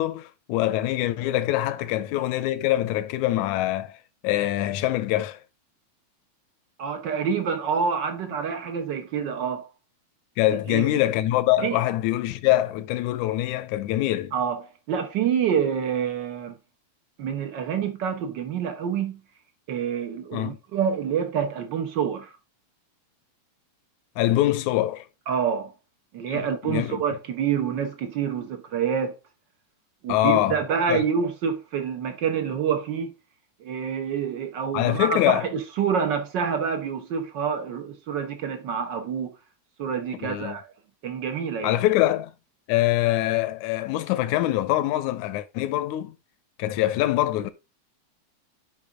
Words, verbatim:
واغانيه جميله كده، حتى كان في اغنيه ليه كده متركبه مع آه، هشام الجح. اه تقريبا، اه عدت عليا حاجه زي كده، اه. كانت في جميله، كان هو بقى في واحد بيقول الشعر والتاني بيقول اغنيه، كانت جميله. اه لا، في آه، من الاغاني بتاعته الجميله قوي، آه، مم. الاغنيه اللي هي بتاعت البوم صور. البوم صور. اه، اللي هي البوم جميل. صور كبير وناس كتير وذكريات. وبيبدأ اه بقى يوصف المكان اللي هو فيه، إيه، او على بمعنى صح فكره. الصورة نفسها بقى بيوصفها، الصورة دي كانت مع ابوه، الصورة دي كذا. مم. كان جميلة على يعني. فكره آه آه مصطفى كامل يعتبر معظم اغانيه برضو كانت في افلام برضو.